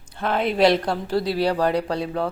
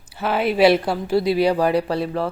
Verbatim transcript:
Hi, welcome to Divya Badepalli blog.